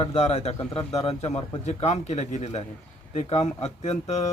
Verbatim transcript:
कंत्राटदार आहे, त्या कंत्राटदारांच्या मार्फत जे काम केलं गेलेलं आहे ते काम अत्यंत